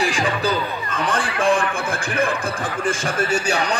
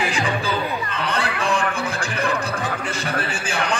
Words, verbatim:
এই শব্দ আমারই পাওয়ার কথা ছিল, অর্থাৎ ঠাকুরের সাথে যদি আমার